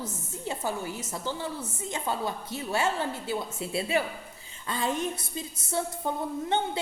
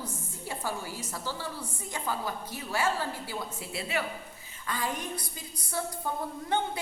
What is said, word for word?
Luzia falou isso, a dona Luzia falou aquilo, ela me deu, você entendeu? Aí o Espírito Santo falou, não